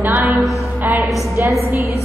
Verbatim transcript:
nine, and its density is